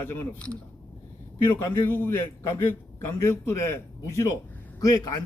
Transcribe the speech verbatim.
가정은 없습니다. 비록 강계국들의, 강계, 강계국들의 무지로 그의 간